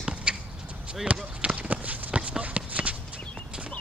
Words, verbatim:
There you go, bro.